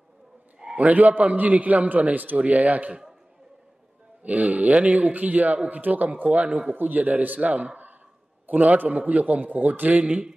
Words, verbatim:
Unajua hapa mjini kila mtu ana historia yake. E, yani ukija ukitoka mkoani huko kuja Dar es Salaam, kuna watu wamekuja kwa Mkokoteni,